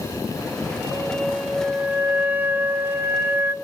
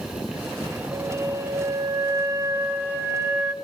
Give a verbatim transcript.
(no speech)